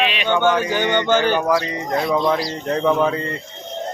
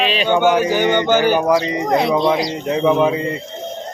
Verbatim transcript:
જય બાબારી જય બાબારી જય બાબારી જય બાબારી.